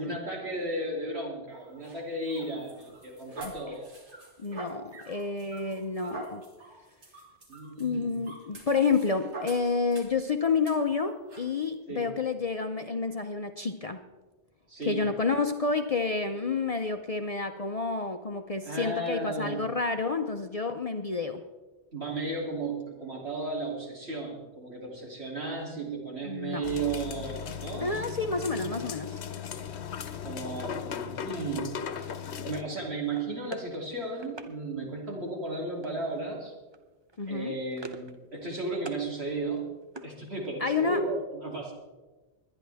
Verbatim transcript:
Un ataque de, de bronca, un ataque de ira, que rompa todo. No, eh, no. Por ejemplo, eh, yo estoy con mi novio y sí. veo que le llega un, el mensaje de una chica sí. que yo no conozco y que mmm, medio que me da como, como que siento ah, que pasa algo raro, entonces yo me envideo. Va medio como, como atado a la obsesión, como que te obsesionás y te pones medio... No. ¿no? Ah, sí, más o menos, más o menos. Como, o sea, me imagino la situación, me cuesta un poco ponerlo en palabras. Uh-huh. eh, estoy seguro que me ha sucedido. Estoy Hay una... una